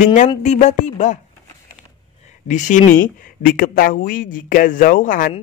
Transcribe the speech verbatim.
dengan tiba-tiba. Di sini diketahui jika Zhao Han